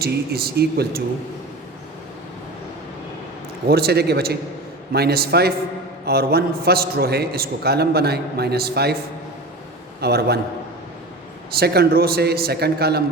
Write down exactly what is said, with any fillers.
T is equal to, गौर से देखिए बच्चे, माइनस फाइव और वन फर्स्ट रो है, इसको कॉलम बनाएं, माइनस फाइव और वन। सेकंड रो से सेकंड कॉलम